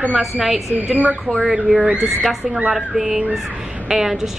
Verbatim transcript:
Last night, so we didn't record. We were discussing a lot of things and just